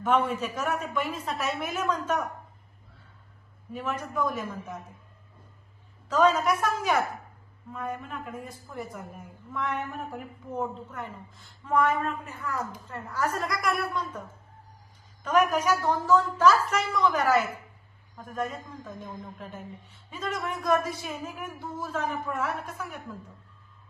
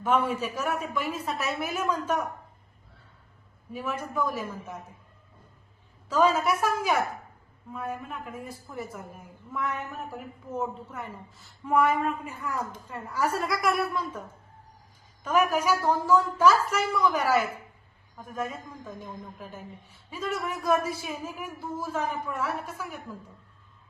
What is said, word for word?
भाऊनी ते करा ते बहिणीचा टाइम येले म्हणतं निवाजत बावले म्हणतात ते तवाय ना काय सांगत माया मनाकडे येस पुरे चाललंय माया मनाकडे पोट दुख राहिनो माया मनाकडे हात दुख राहिनो असं नका कार्यच म्हणतं तवाय कशा दोन दोन तास लाईन मग उभ्या राहत आता जायच्यात म्हणतं नेऊन नोकऱ्या टाइमने नाही थोडी घरी गर्दी शे नाही काही दूर जाणं पडा नका सांगत म्हणतं